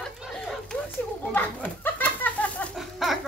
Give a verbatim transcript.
뭉치고 뭐만